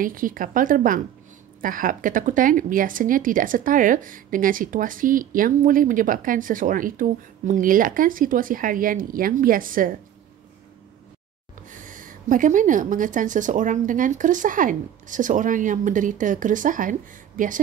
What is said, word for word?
menaiki kapal terbang. Tahap ketakutan biasanya tidak setara dengan situasi yang boleh menyebabkan seseorang itu mengelakkan situasi harian yang biasa. Bagaimana mengesan seseorang dengan keresahan? Seseorang yang menderita keresahan biasanya